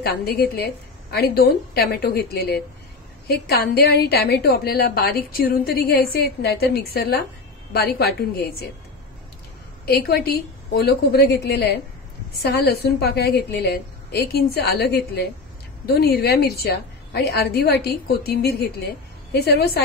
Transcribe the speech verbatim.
कांदे घेतले आहेत आणि दोन टॅमॅटो घेतलेले आहेत. हे कांदे आणि टॅमॅटो आपल्याला बारीक चिरून तरी घ्यायचे, नाहीतर मिक्सरला बारीक वाटून घ्यायचे. एक वाटी ओलं खोबरं घेतलेलं आहे, सहा लसूण पाकळ्या घेतलेल्या आहेत, एक इंच आलं घेतलंय, दोन हिरव्या मिरच्या आणि अर्धी वाटी कोथिंबीर घेतले. हे सर्व